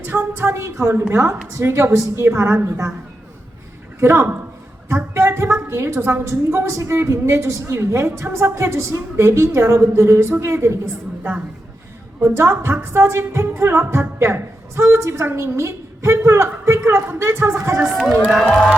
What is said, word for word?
천천히 걸으며 즐겨보시기 바랍니다. 그럼 닭별 테마길 조성 준공식을 빛내주시기 위해 참석해주신 내빈 여러분들을 소개해드리겠습니다. 먼저 박서진 팬클럽 닭별 서우 지부장님 및 팬클럽, 팬클럽 분들 참석하셨습니다.